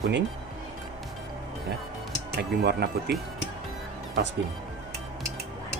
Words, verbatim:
kuning, ya, naik bim warna putih, tas bim.